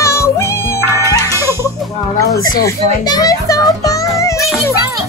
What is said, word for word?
Wow, that was so fun. That was so fun.